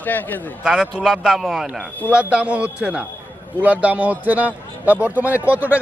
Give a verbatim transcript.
তাহলে তুলার দামও হয় না, তুলার দামও হচ্ছে না, তুলার দামও হচ্ছে না। তা বর্তমানে কত টাকা